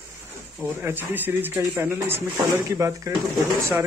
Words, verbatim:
और H D series का ये पैनल, इसमें कलर की बात करें तो बहुत सारे